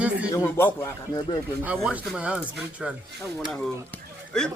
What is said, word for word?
I washed my hands spiritually.